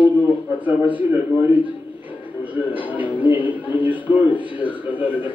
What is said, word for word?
Буду отца Василия говорить уже, наверное, мне не, не стоит, все сказали